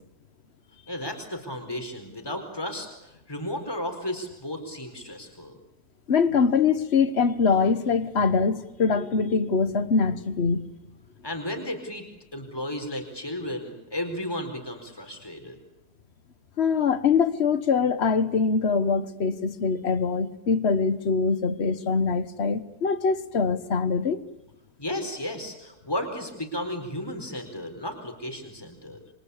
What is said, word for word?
Yeah, that's the foundation. Without trust, remote or office both seem stressful. When companies treat employees like adults, productivity goes up naturally. And when they treat employees like children, everyone becomes frustrated. Ah, in the future, I think uh, workspaces will evolve. People will choose uh, based on lifestyle, not just uh, salary. Yes, yes, work is becoming human centered, not location centered.